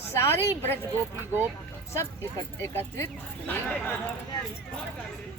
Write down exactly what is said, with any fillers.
सारी ब्रज गोपी गोप सब एकत्रित हुए।